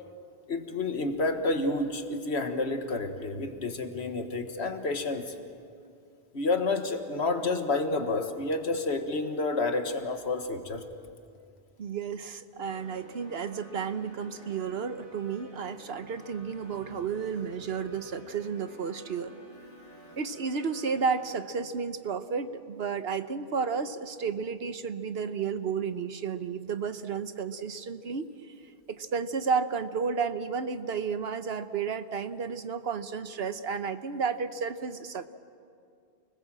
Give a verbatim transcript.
It will impact a huge if we handle it correctly with discipline, ethics, and patience. We are not, ju- not just buying a bus, we are just settling the direction of our future. Yes, and I think as the plan becomes clearer to me, I have started thinking about how we will measure the success in the first year. It's easy to say that success means profit, but I think for us, stability should be the real goal initially. If the bus runs consistently, expenses are controlled, and even if the E M Is are paid at time, there is no constant stress, and I think that itself is success.